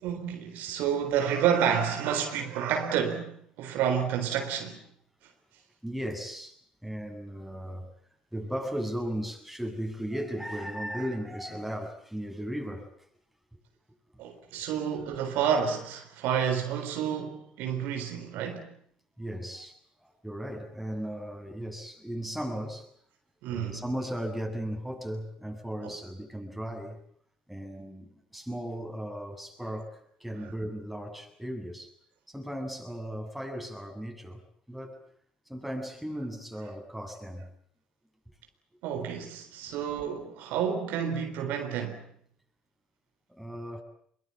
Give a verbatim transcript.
Okay, so the riverbanks must be protected from construction. Yes, and uh, the buffer zones should be created where no building is allowed near the river. Okay, so the forests fires also increasing, right? Yes, you're right. And uh, yes, in summers, uh, Hmm. summers are getting hotter and forests uh, become dry, and small uh, spark can burn large areas. Sometimes uh, fires are natural, but sometimes humans uh, cause them. Okay, so how can we prevent them? Uh,